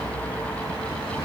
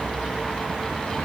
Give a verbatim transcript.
(no speech)